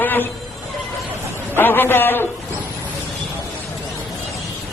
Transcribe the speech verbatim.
digital